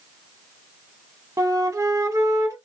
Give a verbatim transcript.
(no speech)